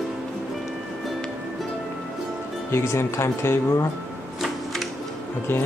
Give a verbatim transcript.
Exam timetable again.